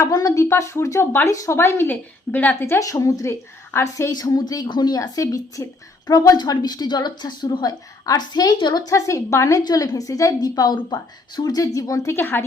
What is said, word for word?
লাবণ্য, দীপা, সূর্য বাড়ির সবাই মিলে বেড়াতে যায় সমুদ্রে। আর সেই সমুদ্রেই ঘনিয়ে আসে বিচ্ছেদ। প্রবল ঝড় বৃষ্টি, জলোচ্ছ্বাস শুরু হয়। আর সেই জলোচ্ছ্বাসে বানের জলে ভেসে যায় দীপা ও রূপা, সূর্যের জীবন থেকে হারিয়ে